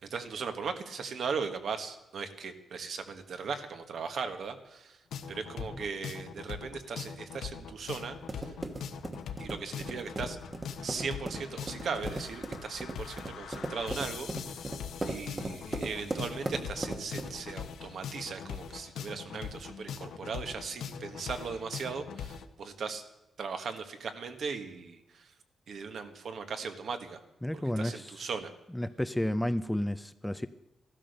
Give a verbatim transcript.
estás en tu zona, por más que estés haciendo algo que capaz no es que precisamente te relaja, como trabajar, ¿verdad? Pero es como que de repente estás, estás en tu zona, y lo que significa que estás cien por ciento, o si cabe decir, que estás cien por ciento concentrado en algo, y eventualmente hasta se, se, se automatiza, es como si tuvieras un hábito súper incorporado y ya sin pensarlo demasiado, vos estás trabajando eficazmente y, y de una forma casi automática. Mirá que bueno, estás en tu zona. Una especie de mindfulness, por así